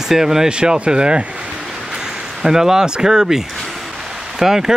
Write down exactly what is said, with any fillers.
They have a nice shelter there. And I lost Kirby. Found Kirby.